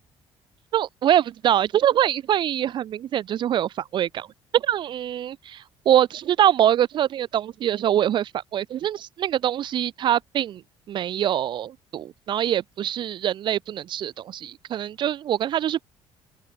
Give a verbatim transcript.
就我也不知道欸，就是会会很明显，就是会有反胃感。就像嗯，我吃到某一个特定的东西的时候，我也会反胃，可是那个东西它并没有毒，然后也不是人类不能吃的东西，可能就我跟它就是